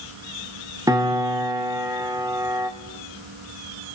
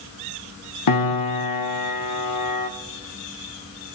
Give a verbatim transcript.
(no speech)